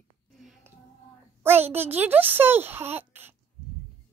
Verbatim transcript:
Wait, did you just say heck?